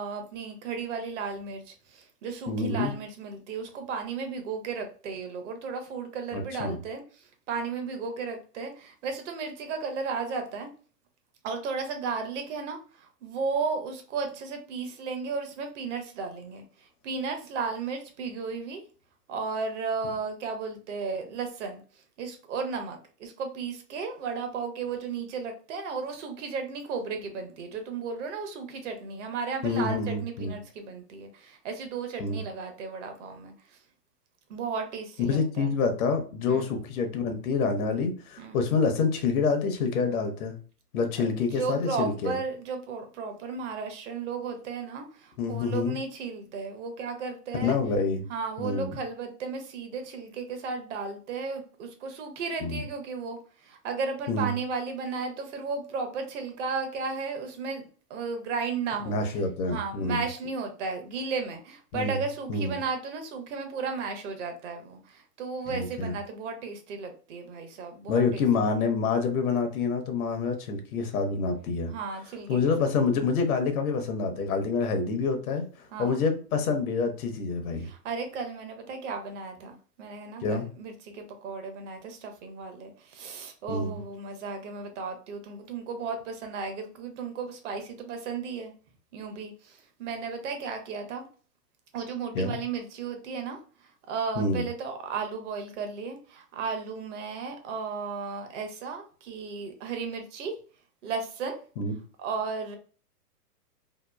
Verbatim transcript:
अपनी खड़ी वाली लाल मिर्च, जो सूखी हम्म, लाल मिर्च मिलती है, उसको पानी में भिगो के रखते हैं ये लोग, और थोड़ा फूड कलर भी अच्छा। डालते हैं, पानी में भिगो के रखते हैं। वैसे तो मिर्ची का कलर आ जाता है। और थोड़ा सा गार्लिक है ना, वो उसको अच्छे से पीस लेंगे और इसमें पीनट्स डालेंगे, पीनट्स, लाल मिर्च भिगी हुई, और अ, क्या बोलते हैं, लहसुन, इस और नमक, इसको पीस के वड़ा पाव के वो जो नीचे रखते हैं ना, और वो सूखी चटनी खोपरे की बनती है, जो तुम बोल रहे हो ना, वो सूखी चटनी, हमारे यहाँ पे हम्म, लाल हम्म, चटनी हम्म, पीनट्स की बनती है। ऐसी दो चटनी हम्म। लगाते हैं वड़ा पाव में, बहुत टेस्टी बस एक लगता चीज है। बता, जो हम्म सूखी चटनी बनती है लाने वाली, हम्म। उसमें लहसुन छिलके डालते हैं, छिलके डालते हैं, मतलब छिलके के जो साथ या छिलके? प्रॉपर जो प्रॉपर महाराष्ट्रन लोग होते हैं ना, हम्म, वो हम्म, लोग हम्म। नहीं छीलते, वो क्या करते है हैं, ना भाई। हाँ, वो लोग हम्म, खलबत्ते में सीधे छिलके के साथ डालते हैं, उसको सूखी रहती है, हम्म, क्योंकि वो अगर अपन हम्म। पानी वाली बनाए तो फिर वो प्रॉपर छिलका क्या है उसमें ग्राइंड ना हो, नाश हो जाता है। हाँ, हम्म, मैश नहीं होता है गीले में। बट हम्म, अगर सूखी हम्म। बनाते हो ना, सूखे में पूरा मैश हो जाता है वो, तो वो वैसे ठीक है बनाते, बहुत टेस्टी लगती है भाई साहब, भाई, बहुत क्योंकि टेस्टी माँ ने लगती माँ जब भी बनाती है ना, तो माँ हमेशा छिलकी के साथ बनाती है। है। हाँ, तो छिलके मुझे के तो साथ। पसंद, मुझे मुझे गार्लिक काफ़ी पसंद आता है, गार्लिक मेरा हेल्दी भी होता है, और हाँ। मुझे पसंद भी है, अच्छी चीज़ है भाई। अरे कल मैंने पता है क्या बनाया था, मैंने ना क्या? कल मिर्ची के पकौड़े बनाए थे, स्टफिंग वाले। हम्म। ओहो, मजा आ गया, मैं बताती हूँ तुमको, तुमको बहुत पसंद आएगा, क्योंकि तुमको स्पाइसी तो पसंद ही है, यूं भी। मैंने बताया क्या किया था, वो जो मोटी क्या? वाली मिर्ची होती है ना, अ, हम्म, पहले तो आलू बॉईल कर लिए। आलू में अ, ऐसा कि हरी मिर्ची, लहसुन, हम्म, और